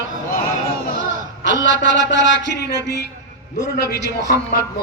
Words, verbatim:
আল্লাহ তাআলা তার আখিরি নবী নূর নবীজি মুহাম্মদ